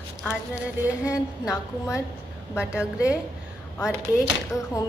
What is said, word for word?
आज मैंने लिए हैं नाकू मड बटर ग्रे और एक होम